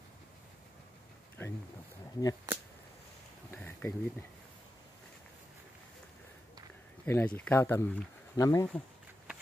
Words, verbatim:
Anh tổng thể nhé, tổng thể cây mít này. Cây này chỉ cao tầm năm mét thôi.